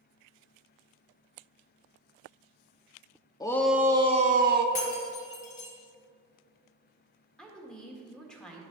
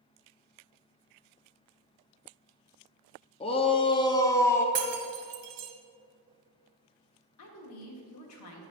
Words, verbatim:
Oh!